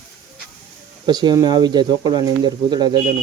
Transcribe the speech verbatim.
પછી અમે આવી જાય ઢોકળાની અંદર ભૂતળા દાદાનું